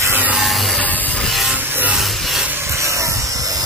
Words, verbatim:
(no speech)